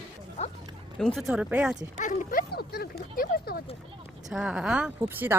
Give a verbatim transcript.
어? 용수철을 빼야지. 아 근데 뺄 수 없잖아. 계속 뛰고 있어가지고. 자 봅시다.